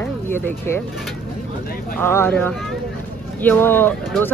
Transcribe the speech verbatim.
ये देखिए, और ये वो डोसा